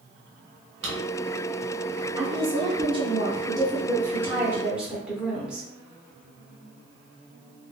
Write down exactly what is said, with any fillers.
After this little pinch and warmth, the different groups retire to their respective rooms.